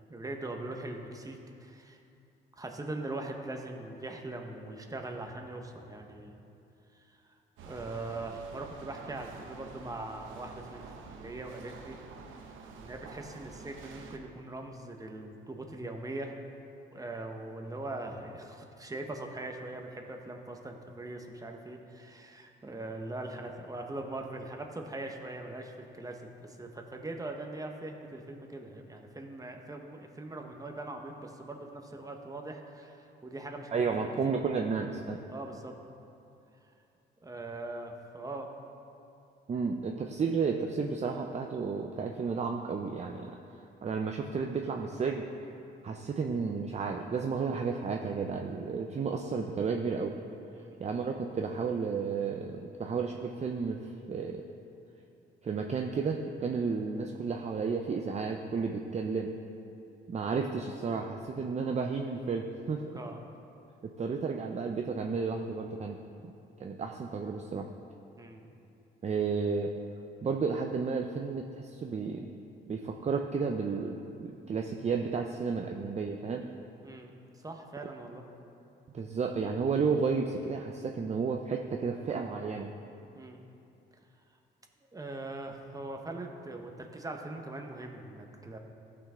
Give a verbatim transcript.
الولاد هو بيروح المكسيك، حسيت ان الواحد لازم يحلم ويشتغل عشان يوصل يعني. آه، مرة كنت بحكي عن كده برضه مع واحدة في الكلية وقالت لي إنها بتحس إن السجن ممكن يكون رمز للضغوط اليومية، آه، واللي هو شايفها سطحية شوية، بتحب أفلام فاست أند فيوريوس مش عارف إيه، آه، لا الحاجات وأفلام مارفل حاجات سطحية شوية ملهاش في الكلاسيك. بس فاتفاجئت وقتها إن هي فهمت الفيلم كده، يعني فيلم فيلم فيلم رغم إن هو يبان عميق بس برضه في نفس الوقت واضح، ودي حاجة مش ايوه موجودة في مفهوم لكل الناس. اه بالظبط. اه اه امم التفسير التفسير بصراحة بتاعته بتاع الفيلم ده عميق قوي يعني. انا لما شفت ريد بيطلع من السجن حسيت ان مش عارف لازم اغير حاجة في حياتي يا جدع. الفيلم اثر بطريقة كبيرة قوي. يعني مرة كنت بحاول آه، كنت بحاول اشوف الفيلم في في مكان كده كان الناس كلها حواليا في ازعاج، كل بيتكلم، ما عرفتش الصراحة، حسيت ان انا بهيم الفيلم. اه اضطريت ارجع بقى البيت واكمله لوحدي. برضه كانت كانت احسن تجربة الصراحة. مم. آه، برضه لحد ما الفيلم تحسه بي... بيفكرك كده بالكلاسيكيات بتاع السينما الأجنبية، فاهم؟ مم. صح فعلا والله. بالظبط، يعني هو له فايبس كده يحسسك ان هو في حتة كده في فئة معينة. مم. آه هو فعلا والتركيز على الفيلم كمان مهم، انك لا